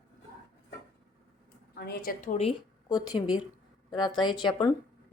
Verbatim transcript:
आणि याच्यात थोडी कोथिंबीर. तर आता याची आपण